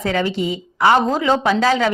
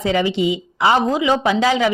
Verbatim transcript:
రవికి ఆ ఊర్లో పందాల రవి